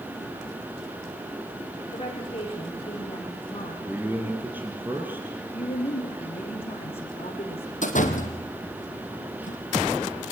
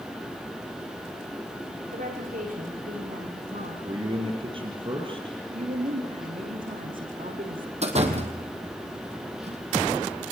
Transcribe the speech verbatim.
Reputation. Were you in the kitchen first? You remember.